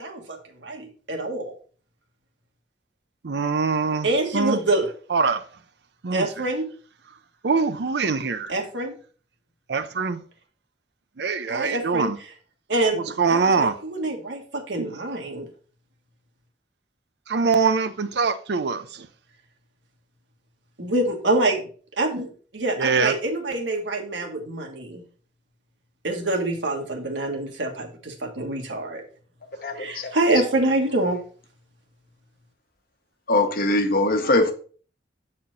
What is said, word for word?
sound fucking right at all. Mm, and she was the... Hold up. Efren? Ooh, who in here? Efren. Efren? Hey, how Hi, you Efren. doing? And what's going on? Who in their right fucking mind? Come on up and talk to us. With, I'm like, I'm, yeah, yeah. I'm like, ain't nobody in their right mind with money is going to be falling for the banana in the tailpipe with this fucking retard. Hi, Efren, how you doing? Okay, there you go. It's faithful.